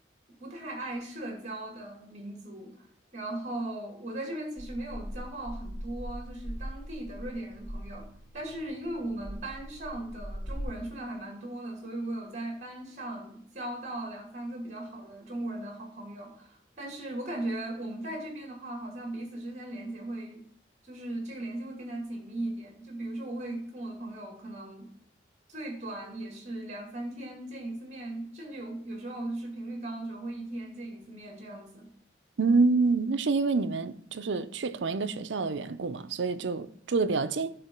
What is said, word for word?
不太爱社交的民族。然后我在这边其实没有交到很多就是当地的瑞典人的朋友，但是因为我们班上的中国人数量还蛮多的，所以我有在班上交到两三个比较好的中国人的好朋友。但是我感觉我们在这边的话，好像彼此之间连接会，就是这个联系会更加紧密一点。就比如说，我会跟我的朋友可能最短也是两三天见一次面，甚至有有时候就是频率高的时候会一天见一次面这样子。嗯，那是因为你们就是去同一个学校的缘故嘛，所以就住的比较近。